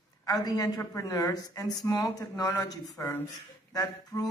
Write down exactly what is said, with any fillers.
are the entrepreneurs and small technology firms that prove